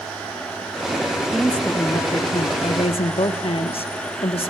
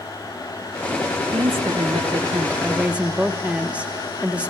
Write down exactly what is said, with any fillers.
Hands that are not looking are raising both hands, and the